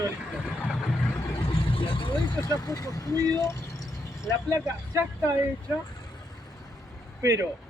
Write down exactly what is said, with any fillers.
Todo esto ya fue construido, la placa ya está hecha, pero